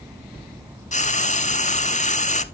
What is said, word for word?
(no speech)